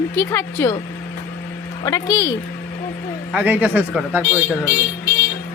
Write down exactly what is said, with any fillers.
কি খাচ্ছো? ওটা কি? আগে এটা শেষ করো, তারপর এটা ধরো।